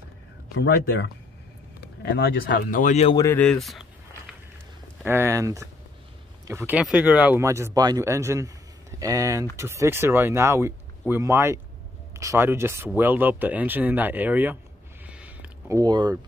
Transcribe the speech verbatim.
from right there. And I just have no idea what it is. And if we can't figure it out, we might just buy a new engine. And to fix it right now, we, we might try to just weld up the engine in that area. Or